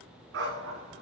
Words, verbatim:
(no speech)